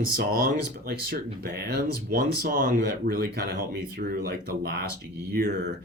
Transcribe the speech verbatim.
songs, but like certain bands. One song that really kind of helped me through like the last year